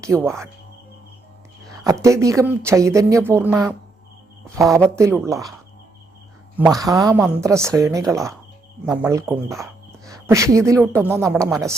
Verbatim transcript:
ക്കുവാൻ അത്യധികം ചൈതന്യപൂർണ്ണ ഭാവത്തിലുള്ള മഹാമന്ത്രശ്രേണികളാണ് നമ്മൾക്കുണ്ട്. പക്ഷേ ഇതിലോട്ടൊന്നും നമ്മുടെ മനസ്സ്